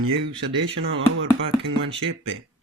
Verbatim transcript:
Use additional overpacking when shipping.